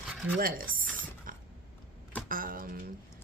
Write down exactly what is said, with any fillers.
lettuce. Um,